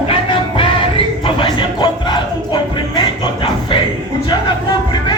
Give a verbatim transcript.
Canamari, tu vais encontrar um cumprimento da fé.